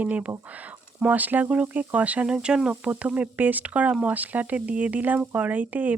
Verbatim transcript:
নেব। মশলাগুলোকে কষানোর জন্য প্রথমে পেস্ট করা মশলাটা দিয়ে দিলাম কড়াইতে।